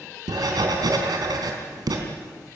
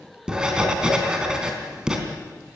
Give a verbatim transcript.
(no speech)